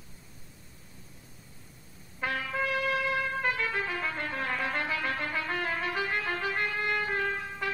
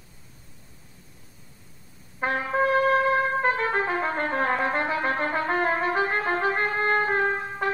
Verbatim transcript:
(no speech)